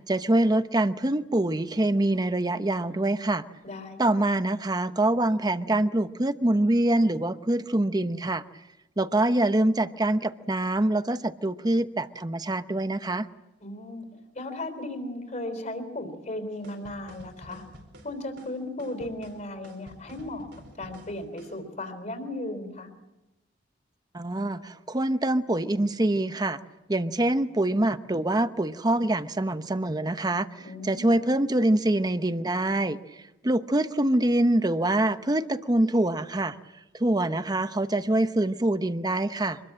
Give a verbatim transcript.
จะช่วยลดการพึ่งปุ๋ยเคมีในระยะยาวด้วยค่ะได้ต่อมานะคะก็วางแผนการปลูกพืชหมุนเวียนหรือว่าพืชคลุมดินค่ะแล้วก็อย่าลืมจัดการกับน้ำแล้วก็ศัตรูพืชแบบธรรมชาติด้วยนะคะ อืมแล้วถ้าดินเคยใช้ปุ๋ยเคมีมานานนะคะควรจะฟื้นฟูดินยังไงเนี่ยให้เหมาะกับการเปลี่ยนไปสู่ฟาร์มยั่งยืนคะอ่าควรเติมปุ๋ยอินทรีย์ค่ะอย่างเช่นปุ๋ยหมักหรือว่าปุ๋ยคอกอย่างสม่ำเสมอนะคะอืจะช่วยมเพิ่มจุลินทรีย์ในดินได้ปลูกพืชคลุมดินหรือว่าพืชตระกูลถั่วค่ะถั่วนะคะเขาจะช่วยฟื้นฟูดินได้ค่ะ